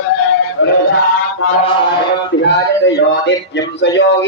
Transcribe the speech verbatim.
ध्यायते योदित्यं स योगी